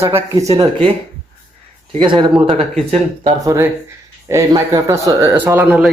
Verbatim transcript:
একটা কিচেন আর কি, ঠিক আছে, এটা মূলত একটা কিচেন। তারপরে এই মাইক্রোওয়েভটা চালানো হলো